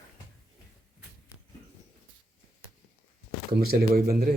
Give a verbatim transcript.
ಕಮರ್ಷಿಯಲಿಗೆ ಹೋಗಿ ಬಂದರೆ